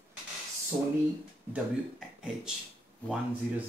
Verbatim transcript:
Sony W H one zero zero